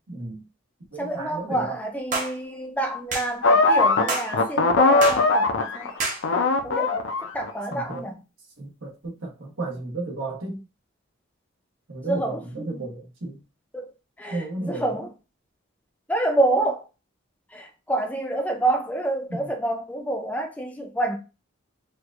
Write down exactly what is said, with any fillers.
Ừ. Trong những hoa quả thì bạn làm cái kiểu như là xuyên qua không biết là phức tạp quá bạn như nào. Phức tạp quá, quả gì mình vẫn phải gọt đấy. Dưa hấu. Vẫn phải bổ chị. Dưa hấu. Vẫn phải bổ. Quả gì đỡ phải gọt, đỡ phải gọt cũng bổ á, chứ chịu quành.